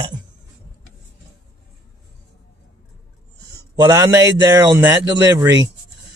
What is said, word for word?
what I made there on that delivery